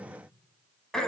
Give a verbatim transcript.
(no speech)